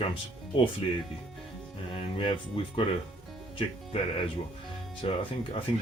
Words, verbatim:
comes awfully heavy, and we have we've got to check that as well. So I think I think